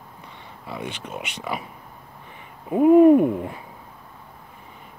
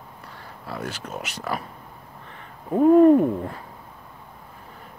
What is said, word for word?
How this goes now. Ooh.